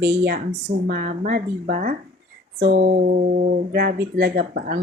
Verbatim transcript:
Bea ang sumama, di ba? So, grabe talaga pa ang